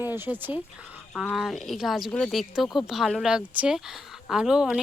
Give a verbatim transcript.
এসেছি আর এই গাছগুলো দেখতেও খুব ভালো লাগছে। আরও অনেক